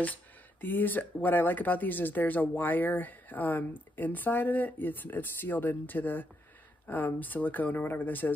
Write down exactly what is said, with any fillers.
These, what I like about these is there's a wire um, inside of it. It's, it's sealed into the um, silicone or whatever this is.